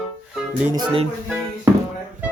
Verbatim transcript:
Linis din.